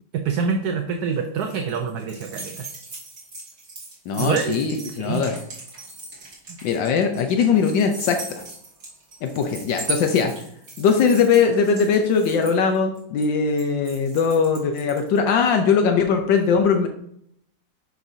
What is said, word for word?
Especialmente respecto a la hipertrofia, que el hombro me ha crecido caleta. No, sí, sí, no, da. Mira, a ver, aquí tengo mi rutina exacta. Empuje, ya, entonces hacía dos series de, pe de press de pecho, que ya lo hablamos, de dos de, de apertura. Ah, yo lo cambié por press de hombro.